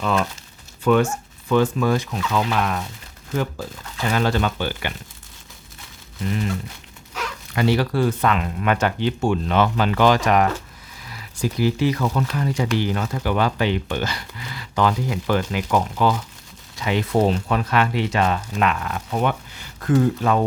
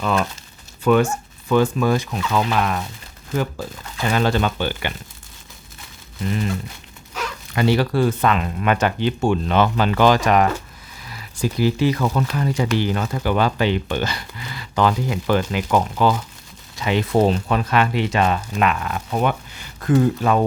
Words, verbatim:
เอ่อ first first merge ของเขามาเพื่อเปิดฉะนั้นเราจะมาเปิดกันอืมอันนี้ก็คือสั่งมาจากญี่ปุ่นเนาะมันก็จะ security เขาค่อนข้างที่จะดีเนาะถ้าเกิดว่าไปเปิดตอนที่เห็นเปิดในกล่องก็ใช้โฟมค่อนข้างที่จะหนาเพราะว่าคือเรา